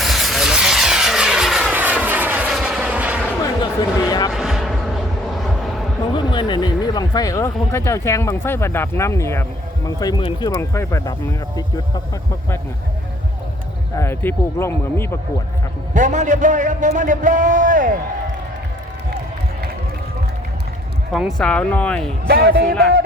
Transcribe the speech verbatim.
แล้วก็มันก็ขึ้นดีครับมันขึ้นเงินนี่มีบังไฟเออคนเขาเจ้าแข่งบังไฟประดับน้ำนี่ครับบังไฟหมื่นคือบังไฟประดับนะครับที่จุดปักปักปักปักนะที่ปลูกล่องเหมือนมีประกวดครับโบมาเรียบร้อยครับโบมาเรียบร้อยของสาวน้อย